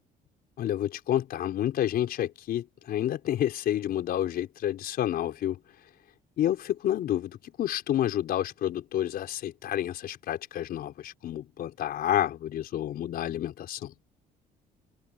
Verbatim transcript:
Olha, eu vou te contar, muita gente aqui ainda tem receio de mudar o jeito tradicional, viu? E eu fico na dúvida, o que costuma ajudar os produtores a aceitarem essas práticas novas, como plantar árvores ou mudar a alimentação?